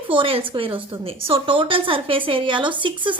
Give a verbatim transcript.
Four L square వస్తుంది. So total surface ఏరియాలో six